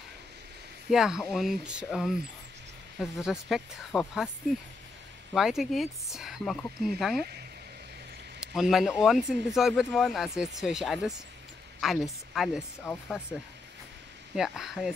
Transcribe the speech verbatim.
Ja, und ähm, also Respekt vor Fasten. Weiter geht's. Mal gucken, wie lange. Und meine Ohren sind besäubert worden. Also jetzt höre ich alles, alles, alles auf Fasse. Ja, jetzt